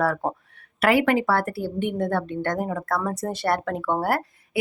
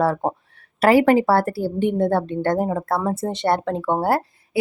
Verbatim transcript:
இருக்கும். ட்ரை பண்ணி பார்த்துட்டு எப்படி இருந்தது அப்படின்றத என்னோட கமெண்ட்ஸையும் ஷேர் பண்ணிக்கோங்க.